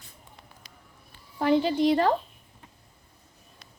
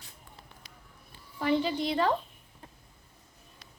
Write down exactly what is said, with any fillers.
পানিটা দিয়ে দাও।